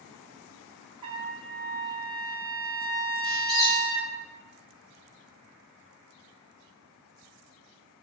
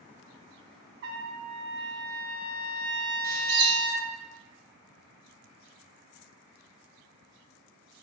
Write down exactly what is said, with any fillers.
(no speech)